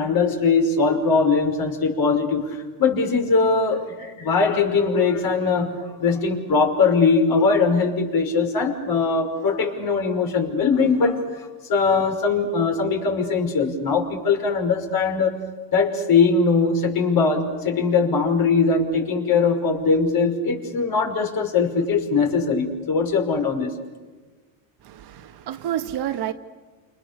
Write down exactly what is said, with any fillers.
handle stress, solve problems, and stay positive. But this is uh, why taking breaks and uh, resting properly, avoid unhealthy pressures, and uh, protecting our emotion will bring. But so, some uh, some become essentials. Now people can understand uh, that saying no, setting ba- setting their boundaries, and taking care of, of themselves. It's not just a selfish; it's necessary. So, what's your point on this? Of course, you're right.